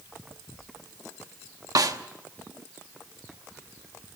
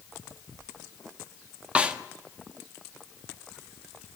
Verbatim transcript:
(no speech)